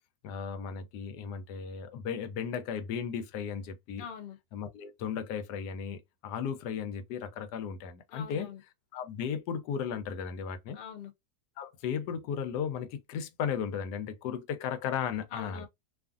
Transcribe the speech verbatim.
ఆహ్, మనకి ఏమంటే బె బెండకాయ బెండి ఫ్రై అని చెప్పి, అవును. మళ్ళీ దొండకాయ ఫ్రై అని, ఆలు ఫ్రై అని చెప్పి రకరకాలుంటాయండి. అంటే అవునవును. ఆ వేపుడు కూరలంటారు గదండీ వాటిని. అవును. ఆ వేపుడు కూరల్లో మనకి క్రిస్ప్ అనేదుంటదండి. అంటే కొరికితే కరకర అని ఆ! ఆ! అనాలి.